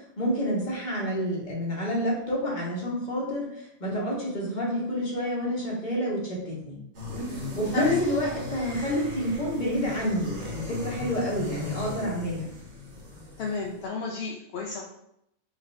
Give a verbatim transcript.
ممكن امسحها على ال من على اللابتوب علشان خاطر ما تقعدش تظهر لي كل شوية وأنا شغالة وتشتتني، وفي نفس الوقت هاخلّي التليفون بعيد عني، يعني فكرة حلوة أوي يعني أقدر أعملها. تمام، طالما دي كويسة